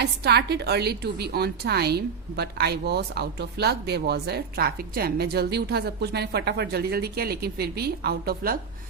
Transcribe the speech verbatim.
I started early to be on time, but I was out of luck. There was a traffic jam. मैं जल्दी उठा, सब कुछ मैंने फटाफट जल्दी जल्दी किया, लेकिन फिर भी out of luck